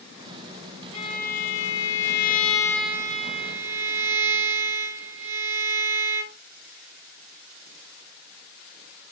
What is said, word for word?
(no speech)